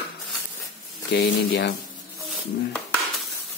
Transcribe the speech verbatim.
Oke, ini dia